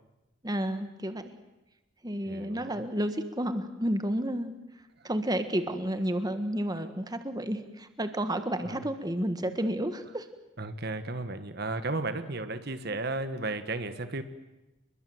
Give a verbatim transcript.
À, kiểu vậy. Thì nó là Hiểu. logic của họ, mình cũng, ơ, không thể kỳ vọng, ờ, nhiều hơn, nhưng mà cũng khá thú vị. Ơ, câu hỏi của bạn khá thú vị, mình sẽ tìm hiểu. Ô kê, cảm ơn bạn nhiều à, cảm ơn bạn rất nhiều đã chia sẻ về trải nghiệm xem phim.